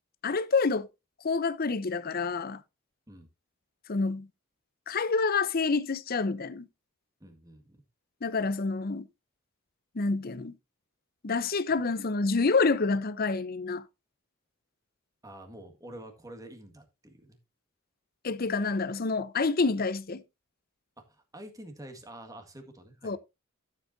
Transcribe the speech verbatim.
ある程度高学歴だから、うん、その会話が成立しちゃうみたいな。うんうんうん、だからそのなんていうのだし、多分その需要力が高いみんな。ああ、もう俺はこれでいいんだっていうね。えっていうかなんだろう、その相手に対して。あ、相手に対して、ああそういうことね。そう。